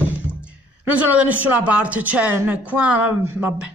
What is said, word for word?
non sono da nessuna parte, cioè qua, vabbè.